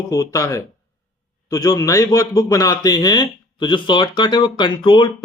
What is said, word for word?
होता है। तो जो हम नई वर्कबुक बनाते हैं तो जो शॉर्टकट है वो कंट्रोल